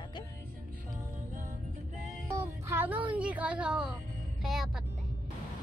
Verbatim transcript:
어, 반원지 가서 배 아팠대.